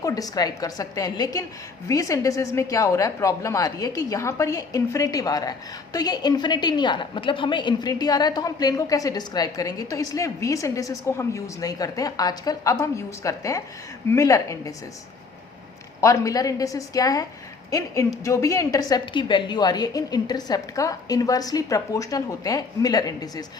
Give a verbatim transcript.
को डिस्क्राइब कर सकते हैं। लेकिन वीस इंडिसेस में क्या हो रहा है, प्रॉब्लम आ रही है कि यहाँ पर ये इन्फिनिटिव आ रहा है, तो ये इन्फिनिटी नहीं आ रहा, मतलब हमें इन्फिनिटी आ रहा है तो हम प्लेन को कैसे डिस्क्राइब करेंगे, तो इसलिए वीस इंडिसेस को हम यूज़ नहीं करते हैं आजकल। अब हम यूज़ करते हैं मिलर इंडिसेस। और मिलर इंडिसेस क्या है, इन, इन जो भी ये इंटरसेप्ट की वैल्यू आ रही है, इन इंटरसेप्ट का इन्वर्सली प्रोपोर्शनल होते हैं मिलर इंडिसेस।